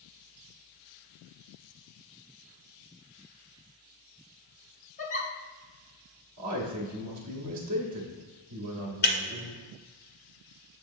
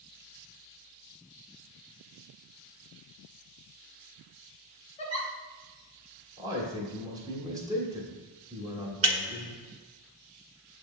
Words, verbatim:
I think you must be mistaken, he went on boldly.